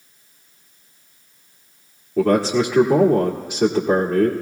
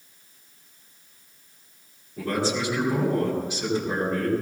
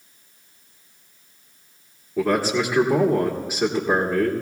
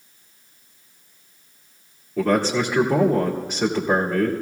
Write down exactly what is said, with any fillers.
"Well, that's Mister Bolwan," said the barmaid.